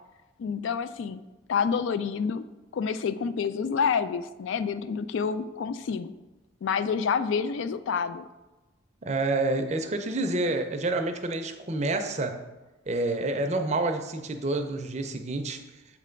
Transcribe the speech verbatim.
Então, assim, tá dolorido, comecei com pesos leves, né, dentro do que eu consigo, mas eu já vejo resultado. É, é isso que eu ia te dizer. É, geralmente, quando a gente começa, é, é- é normal a gente sentir dor nos dias seguintes,